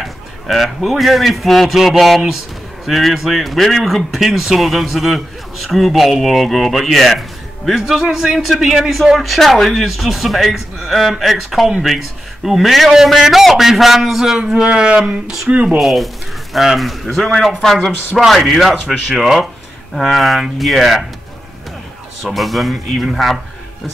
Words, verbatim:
Uh, will we get any photo bombs? Seriously? Maybe we could pin some of them to the Screwball logo, but yeah. This doesn't seem to be any sort of challenge, it's just some ex, um, ex-convicts who may or may not be fans of um, Screwball. Um, they're certainly not fans of Spidey, that's for sure. And yeah, some of them even have